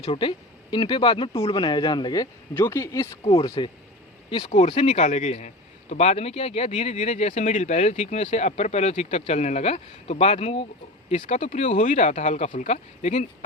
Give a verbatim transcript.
छोटे, इन पे बाद में टूल बनाए जाने लगे जो कि इस कोर से इस कोर से निकाले गए हैं। तो बाद में क्या गया, धीरे धीरे जैसे मिडिल पैलेयोलिथिक में से अपर पैलेयोलिथिक तक चलने लगा, तो बाद में वो इसका तो प्रयोग हो ही रहा था हल्का फुल्का, लेकिन